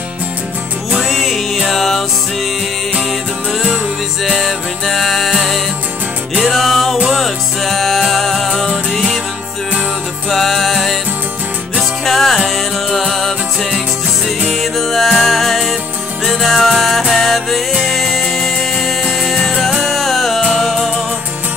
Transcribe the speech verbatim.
We all see the movies every night. It all works out, even through the fight. This kind of love it takes to see the light. And now I have it.